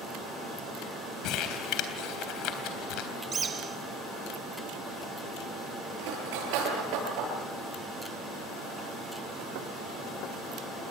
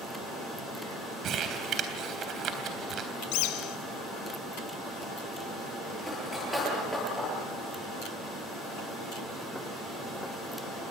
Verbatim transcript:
(no speech)